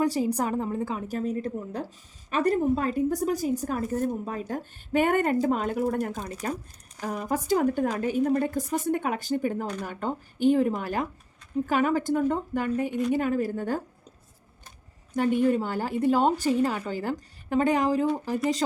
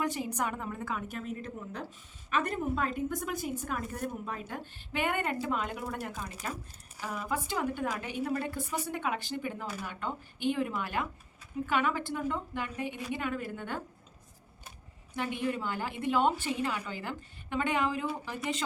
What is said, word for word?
Chains ആണ് നമ്മളിന്ന് കാണിക്കാൻ വേണ്ടിയിട്ട് പോകുന്നത്. അതിന് മുമ്പായിട്ട് ഇൻവിസിബിൾ ചെയിൻസ് കാണിക്കുന്നതിന് മുമ്പായിട്ട് വേറെ രണ്ട് മാലകളൂടെ ഞാൻ കാണിക്കാം. ഫസ്റ്റ് വന്നിട്ട് ദാണ്ട് ഈ നമ്മുടെ ക്രിസ്മസിൻ്റെ കളക്ഷനിൽ പെടുന്ന ഒന്നാട്ടോ ഈ ഒരു മാല. കാണാൻ പറ്റുന്നുണ്ടോ? ദാണ്ട് ഇതിങ്ങനെയാണ് വരുന്നത്. ദാണ്ട് ഈ ഒരു മാല, ഇത് ലോങ് ചെയിൻ ആട്ടോ. ഇത് നമ്മുടെ ആ ഒരു